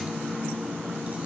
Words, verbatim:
(no speech)